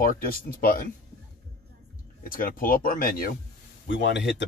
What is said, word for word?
park distance button. It's going to pull up our menu. We want to hit the